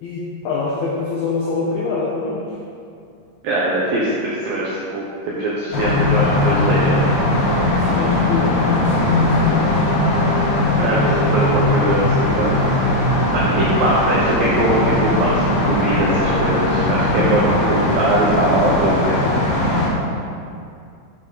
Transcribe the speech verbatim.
Pá, nós podemos fazer uma sala privada também. Yeah, ainda é fixe, depois sabemos que tipo, temos gente suficiente, então acho que depois liga. Sim, acho que liga, sim. É, para uma coisa assim, tá? Ah, e pá, né, já tem como tipo, quantos de comida, essas coisas. Acho que é bom perguntar e tal,